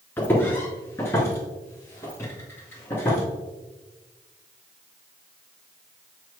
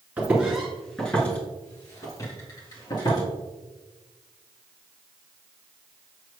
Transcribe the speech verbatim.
(no speech)